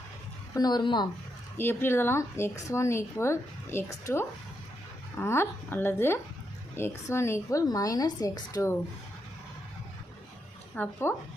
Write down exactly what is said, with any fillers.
ஒன்று வருமா? இது எப்படி எழுதலாம்? X one equal X two R அல்லது X one equal minus X two. அப்போது